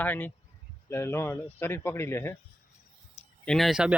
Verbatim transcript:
નહીં એટલે શરીર પકડી લે છે એના હિસાબે